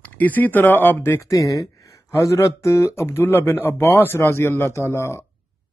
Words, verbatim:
इसी तरह आप देखते हैं हजरत अब्दुल्ला बिन अब्बास राजी अल्लाह ताला